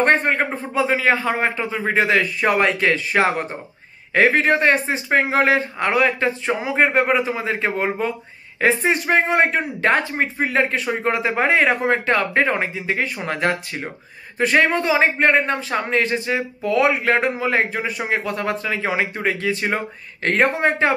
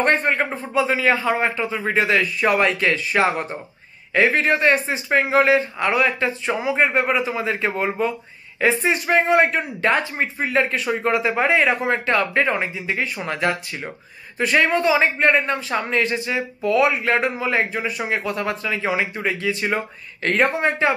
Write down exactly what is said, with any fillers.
Guys welcome to football दुनिया आरो एक नतुन भिडियोते सबाइके स्वागत। এই ভিডিওতে এসসি ইস্ট বেঙ্গলের আরো একটা চমকের ব্যাপারে তোমাদেরকে বলবো। এসসি ইস্ট বেঙ্গল একজন ডাচ মিডফিল্ডারকে সই করাতে পারে এরকম একটা আপডেট অনেকদিন থেকেই শোনা যাচ্ছিল। তো সেই মতো অনেক প্লেয়ারের নাম সামনে এসেছে। পল গ্ল্যাডন বলে একজনের সঙ্গে কথাবার্তা নাকি অনেক দূর এগিয়েছিল। এইরকম একটা